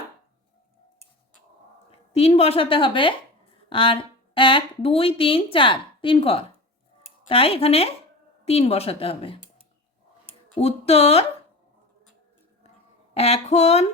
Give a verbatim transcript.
তিন বসাতে হবে আর এক দুই তিন চার তিন ঘর, তাই এখানে তিন বসাতে হবে। উত্তর এখন